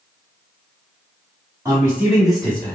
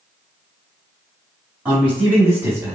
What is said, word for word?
On receiving this dispatch,